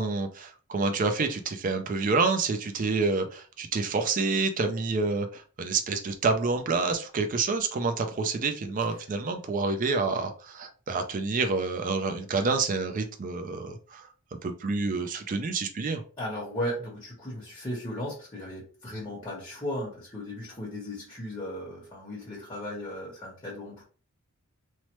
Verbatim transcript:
comment comment tu as fait? Tu t'es fait un peu violence et tu t'es, heu, tu t'es forcé? Tu as mis, heu, un espèce de tableau en place ou quelque chose? Comment tu as procédé finalement finalement pour arriver à, bah, à tenir, heu, un une cadence et un rythme, heu, un peu plus, heu, soutenu, si je puis dire? Alors ouais, donc du coup, je me suis fait violence parce que j'avais vraiment pas le choix, hein, parce qu'au début, je trouvais des excuses, heu, enfin oui, le télétravail, heu, c'est un cadeau